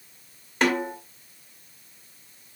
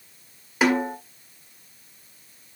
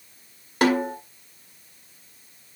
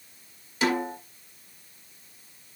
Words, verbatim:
(no speech)